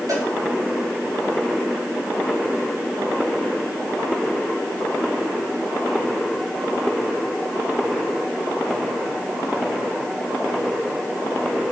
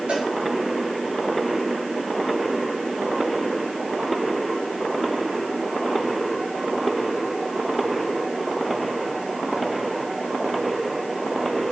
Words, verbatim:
(no speech)